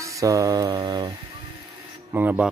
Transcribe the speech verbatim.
sa mga baka.